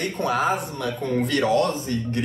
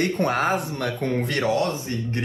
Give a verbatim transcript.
com asma, com virose, gripe.